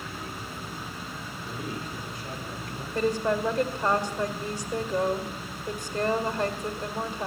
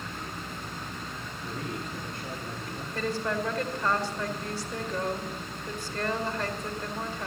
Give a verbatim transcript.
It is by rugged paths like these they go, that scale the heights of immortality.